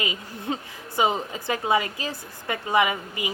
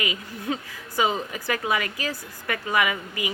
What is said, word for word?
So expect a lot of gifts, expect a lot of being